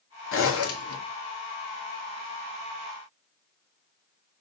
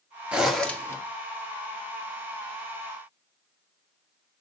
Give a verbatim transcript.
(no speech)